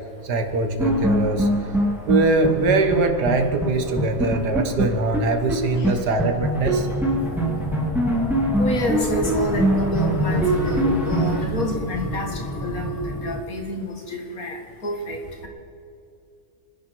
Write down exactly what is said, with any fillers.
psychological thrillers, where, where you were trying to piece together like, what's going on. Have you seen The Silent Witness? Oh yes, I saw that couple of months ago. Uh, that was a fantastic film. The uh, pacing was different, perfect.